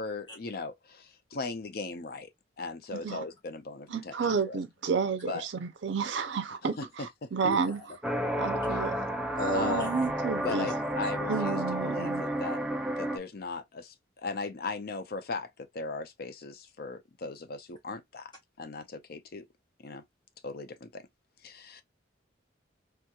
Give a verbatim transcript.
for, you know, playing the game right. And so it's always been a bone of contention. I'd probably be dead but... or something if I went then. Um, but I, I refuse to believe that, that, that there's not a... And I, I know for a fact that there are spaces for those of us who aren't that. And that's okay too, you know? Totally different thing.